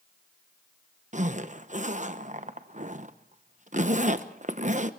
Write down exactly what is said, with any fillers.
(no speech)